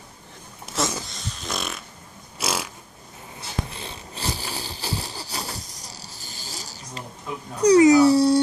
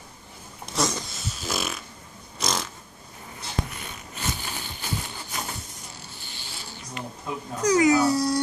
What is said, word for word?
It's a little poke knot.